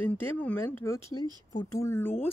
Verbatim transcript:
In dem Moment wirklich, wo du los